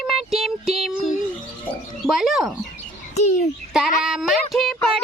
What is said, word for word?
team team বলো তারা মাঠে